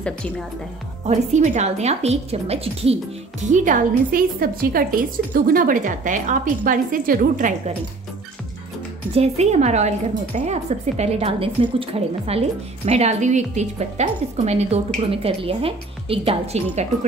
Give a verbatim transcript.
सब्जी में आता है। और इसी में डाल दें आप एक चम्मच घी। घी डालने से इस सब्जी का टेस्ट दुगना बढ़ जाता है। आप एक बार इसे जरूर ट्राई करें। जैसे ही हमारा ऑयल गर्म होता है, आप सबसे पहले डाल दें इसमें कुछ खड़े मसाले। मैं डाल रही हूँ एक तेज पत्ता जिसको मैंने दो टुकड़ों में कर लिया है, एक दालचीनी का टुकड़ा,